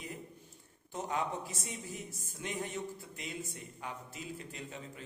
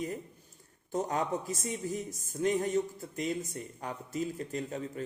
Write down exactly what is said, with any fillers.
है। तो आप किसी भी स्नेहयुक्त तेल से, आप तिल के तेल का भी प्रयोग